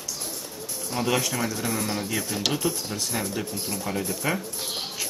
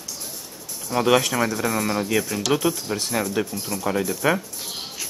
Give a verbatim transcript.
Am adăugat și noi mai devreme o melodie prin Bluetooth, versiunea doi punct unu cu Aloi D P.